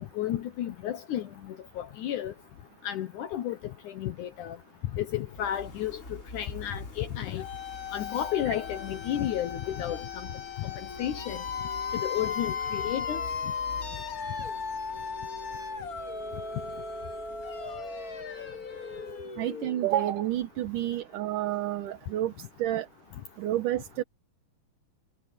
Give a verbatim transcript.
going to be wrestling with for years? And what about the training data? Is it fair use to train an A I on copyrighted material without comp- compensation to the original creators? I think there need to be a robust, robust